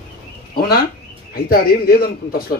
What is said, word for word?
అవునా? అయితే ఆడేం లేదనుకుంటా అసలు.